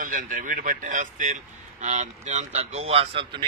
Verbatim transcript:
जनता वीट भट्टे असतील, त्यानंतर गहू असेल, तुम्ही